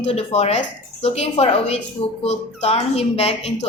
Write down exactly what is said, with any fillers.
into the forest, looking for a witch who could turn him back into